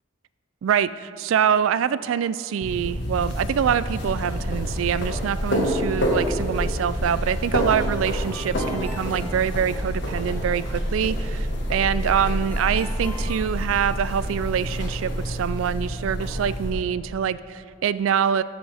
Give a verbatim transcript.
Right. So I have a tendency, well, I think a lot of people have a tendency. I'm just not going to like single myself out, but I think a lot of relationships can become like very, very codependent very quickly. And um, I think to have a healthy relationship with someone, you sort of just like need to like acknowledge